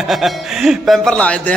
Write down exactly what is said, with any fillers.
Pamper ला देते हैं।